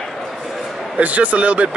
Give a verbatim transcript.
It's just a little bit